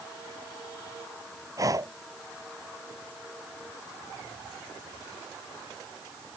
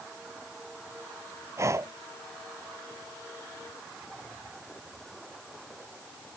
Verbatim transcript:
(no speech)